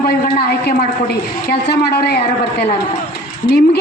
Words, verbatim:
ಇವುಗಳನ್ನ ಆಯ್ಕೆ ಮಾಡಿಕೊಡಿ, ಕೆಲಸ ಮಾಡೋರೇ ಯಾರೂ ಬರ್ತಾಯಿಲ್ಲ ಅಂತ. ನಿಮಗೆ